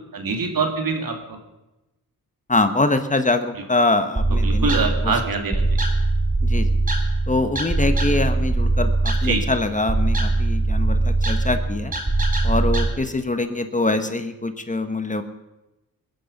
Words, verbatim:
अ, निजी तौर पे भी आप हाँ, बहुत अच्छा जागरूकता बिल्कुल, तो आपने देने बिल्कुल की अ, ख़ास कोशिश ध्यान की। देना चाहिए। जी, जी। तो उम्मीद है कि हमें जुड़कर काफ़ी जी, अच्छा जी। लगा, हमने काफ़ी ज्ञानवर्धक चर्चा की है और फिर से जुड़ेंगे तो ऐसे ही कुछ मूल्य